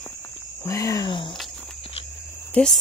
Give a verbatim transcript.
Wow. This